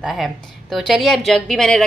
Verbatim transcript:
है। तो चलिए अब जग भी मैंने